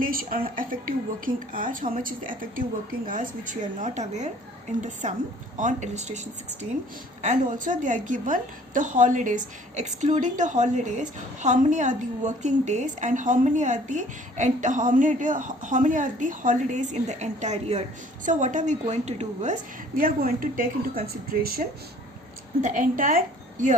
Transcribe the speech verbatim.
English uh, effective working hours. How much is the effective working hours, which we are not aware in the sum on illustration sixteen. And also they are given the holidays. Excluding the holidays, how many are the working days and how many are the and how many how many are the holidays in the entire year. So what are we going to do is we are going to take into consideration the entire year.